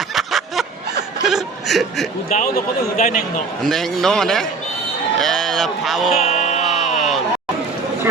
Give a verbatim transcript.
Udao to ko to udai neng no. Neng no mana? Eh, power.